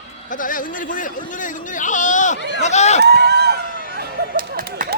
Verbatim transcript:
가자. 야 은준이 보내. 은준이 은준이 아 나가.